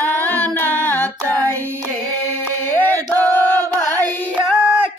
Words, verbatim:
आना चाहिए दो भाइयों